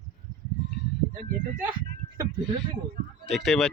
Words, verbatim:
দেখতেই পাচ্ছি